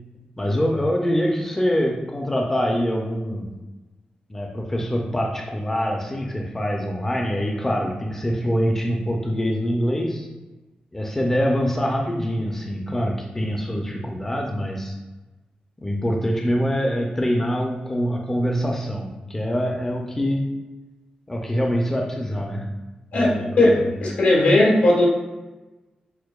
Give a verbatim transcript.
Mas eu, eu diria que você contratar aí algum, né, professor particular, assim, que você faz online, e aí, claro, tem que ser fluente no português e no inglês, e aí você deve avançar rapidinho, assim. Claro que tem as suas dificuldades, mas o importante mesmo é, é treinar com a conversação, que é, é o que é o que realmente você vai precisar, né? É, escrever, quando